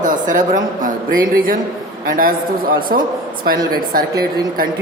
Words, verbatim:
the cerebrum, uh, brain region, and as also spinal cord circulating continuously.